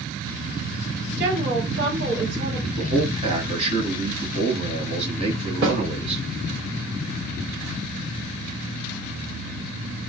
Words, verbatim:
General Trumbull is one of the Holt pack are sure to lead the bolder animals and make for the runaways.